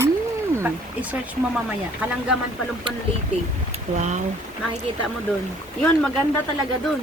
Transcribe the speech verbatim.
Mm. I-search mo mamaya. Kalanggaman Palumpon Leyte. Wow. Makikita mo dun. Yun, maganda talaga dun.